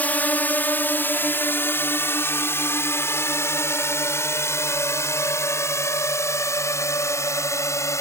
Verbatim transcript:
(no speech)